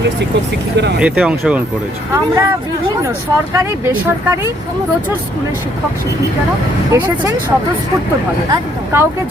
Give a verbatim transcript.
শিক্ষক শিক্ষিকারা এতে অংশগ্রহণ করেছে। আমরা বিভিন্ন সরকারি বেসরকারি প্রচুর স্কুলের শিক্ষক শিক্ষিকারা এসেছেন স্বতঃস্ফূর্তভাবে, কাউকে